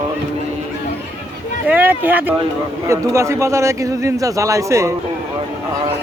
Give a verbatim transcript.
দুগাছি বাজারে কিছুদিন যা জ্বালাইছে